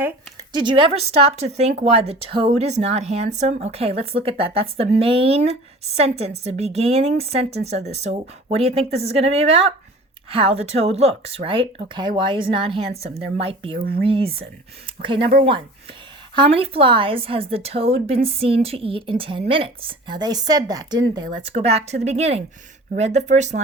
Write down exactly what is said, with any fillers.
Okay. Did you ever stop to think why the toad is not handsome? Okay, let's look at that. That's the main sentence, the beginning sentence of this. So what do you think this is going to be about? How the toad looks, right? Okay, why he's not handsome. There might be a reason. Okay, number one. How many flies has the toad been seen to eat in ten minutes? Now, they said that, didn't they? Let's go back to the beginning. We read the first line.